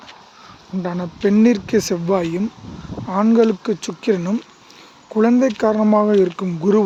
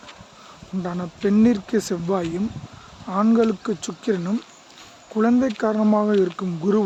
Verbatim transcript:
உண்டான பெண்ணிற்கு செவ்வாயும் ஆண்களுக்கு சுக்கிரனும் குழந்தை காரணமாக இருக்கும் குரு